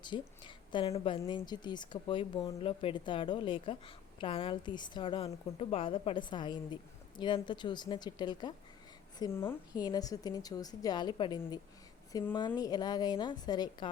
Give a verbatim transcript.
వచ్చి తనను బంధించి తీసుకుపోయి బోన్లో పెడతాడో లేక ప్రాణాలు తీస్తాడో అనుకుంటూ బాధపడసాగింది. ఇదంతా చూసిన చిట్టెలక సింహం హీనస్థితిని చూసి జాలి పడింది. సింహాన్ని ఎలాగైనా సరే కా